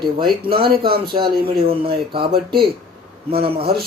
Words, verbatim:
వైజ్ఞానిక అంశాలు ఇమిడి ఉన్నాయి. కాబట్టి మన మహర్షి